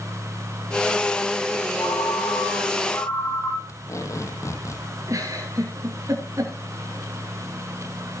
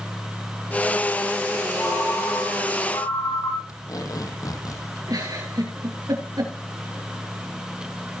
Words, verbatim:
(no speech)